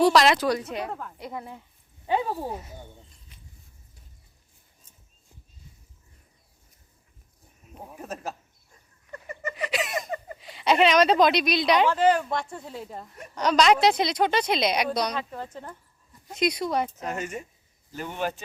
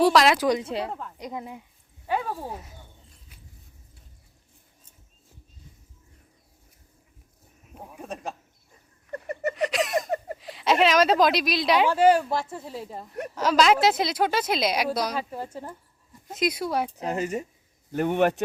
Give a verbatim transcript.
বাবু পাড়া চলছে এখানে। এই বাবু এখানে আমাদের বডি বিল্ডার, আমাদের বাচ্চা ছেলে, এটা বাচ্চা ছেলে, ছোট ছেলে একদম, শিশু বাচ্চা, এই যে লেবু বাচ্চা।